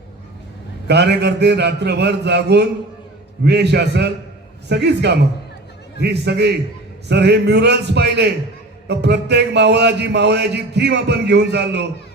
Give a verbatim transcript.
कार्यकर्ते रात्रभर जागून वेश असेल सगळीच कामं ही सगळी सर हे म्युरल्स पाहिले तर प्रत्येक मावळाची मावळ्याची थीम आपण घेऊन चाललो.